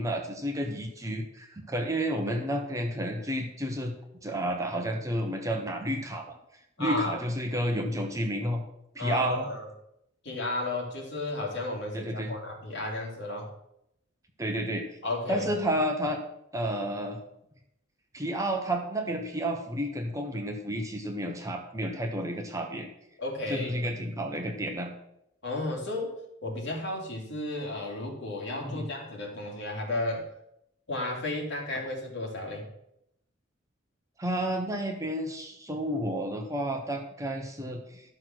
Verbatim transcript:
那只是一个移居，可能因为我们那边可能最就是啊，打好像就是我们叫拿绿卡嘛，绿卡就啊是一个永久居民哦，P R 哦，啊，P R 咯，就是好像我们新加坡对对对拿 P R 这样子咯。对对对，但是 OK，他他呃 P R 他那边的 P R 福利跟公民的福利其实没有差，没有太多的一个差别，这是一 OK。个挺好的一个点呢、哦，所以我比较好奇是，呃，如果要做这嗯，样子的东西啊，它的花费大概会是多少嘞？他那边收我的话，大概是